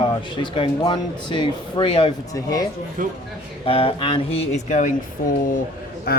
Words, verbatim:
She's going one, two, three over to here. Cool. Uh, and he is going for